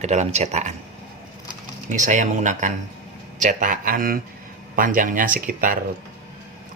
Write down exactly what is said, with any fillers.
ke dalam cetakan. Ini saya menggunakan cetakan panjangnya sekitar